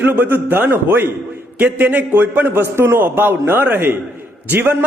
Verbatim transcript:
એટલું બધું ધન હોય કે તેને કોઈ પણ વસ્તુનો અભાવ ન રહે, જીવનમાં